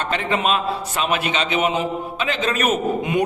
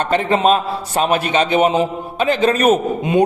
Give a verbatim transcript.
આ કાર્યક્રમમાં સામાજિક આગેવાનો અને અગ્રણીઓ